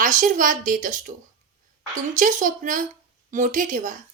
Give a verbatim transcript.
आशीर्वाद देत असतो. तुमचे स्वप्न मोठे ठेवा.